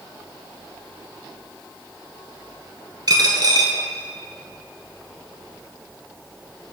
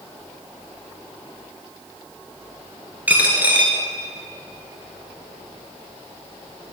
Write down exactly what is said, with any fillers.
(no speech)